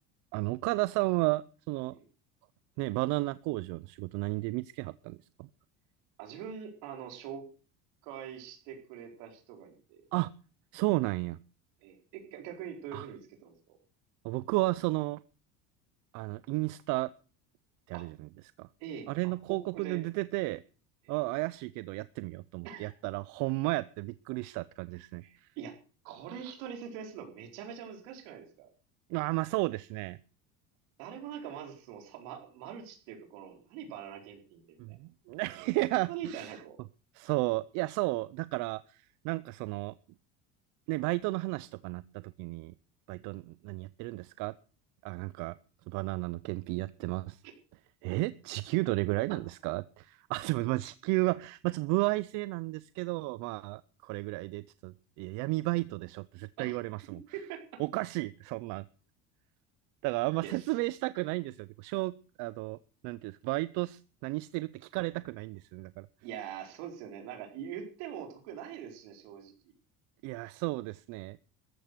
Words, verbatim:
あの、岡田さんは、その、ね、バナナ工場の仕事何で見つけはったんですか？あ、自分、あの、紹介してくれた人がいて、あ、そうなんや。え、え、逆逆にどういうふうに見つけたんですか？僕はその、あの、インスタってあるじゃあ、ないですか。あれのええ、あ、広告で出広告で、てて、あ、え怪しいけどやってみようと思ってやったら、ほんまやってびっくりしたって感じですね。いや、これ人に説明するのめちゃめちゃ難しくないですか？ああ、まあそうですね。誰もなんかまずそのさ、ま、マルチっていうか、この、何バナナ検品ってみたいな。うん。いや、本当にみたいな、こそう、いや、そう、だから、なんかその、ね、バイトの話とかなった時に、バイト何やってるんですか？あ、なんか、バナナの検品やってます。え時給どれぐらいなんですか？あ、でも、まあ、時給は、まあ、ちょっと歩合制なんですけど、まあ、これぐらいで、ちょっと、いや、闇バイトでしょって絶対言われますもん。おかしい、そんなん。だから、あんまう。いや、説明したくないんですよね。こうしょう、あの、なんていうんですか、バイトす何してるって聞かれたくないんですよね、だから。いやー、そうですよね。なんか言っても得ないですしね、正直。いや、そうですね。